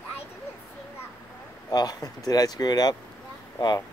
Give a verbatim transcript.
I didn't see that one. Oh, did I screw it up? Yeah. Oh.